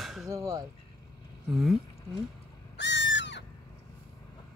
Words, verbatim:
Вызывай. М? М?